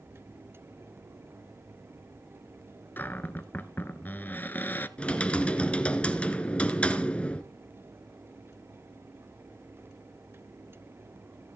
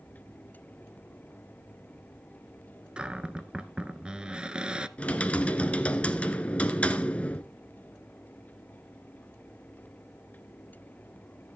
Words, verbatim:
(no speech)